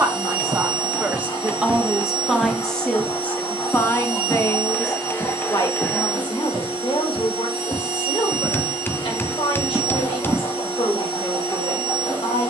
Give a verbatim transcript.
myself first with all those fine silks and fine veils. Like, mademoiselle, the veils were worked with silver and fine trimmings. Oh, no good. I